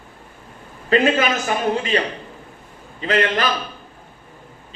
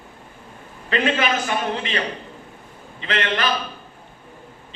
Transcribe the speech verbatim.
பெண்ணுக்கான சம ஊதியம், இவையெல்லாம்